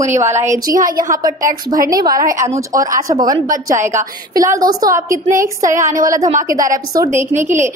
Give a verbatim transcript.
होने वाला है। जी हाँ, यहाँ पर टैक्स भरने वाला है अनुज और आशा भवन बच जाएगा। फिलहाल दोस्तों, आप कितने एक्साइटेड आने वाला धमाकेदार एपिसोड देखने के लिए?